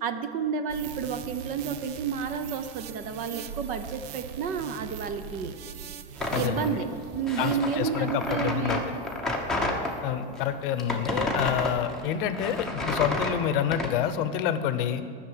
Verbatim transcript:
అద్దెకుండే వాళ్ళు ఇప్పుడు ఒక ఇంట్లో నుంచి ఒక ఇంటికి మారాల్సి వస్తుంది కదా, వాళ్ళు ఎక్కువ బడ్జెట్ పెట్టినా అది వాళ్ళకి ఇబ్బంది. ట్రాన్స్‌పోర్ట్ చేసుకోవడానికి అప్పటికప్పుడు కరెక్టే ఉందండి. ఆహ్, ఏంటంటే ఇప్పుడు సొంత ఇల్లు మీరన్నట్టుగా సొంత ఇల్లు అనుకోండి